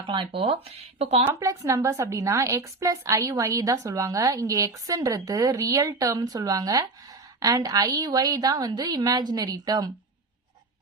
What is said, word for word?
இப்போ இப்போ complex numbers அப்படின்னா எக்ஸ் பிளஸ் ஐ ஒய் தான் சொல்லுவாங்க. இங்க எக்ஸ்ன்றது ரியல் டேர்ம் சொல்லுவாங்க அண்ட் ஐ ஒய் தான் வந்து இமேஜினரி டேர்ம்.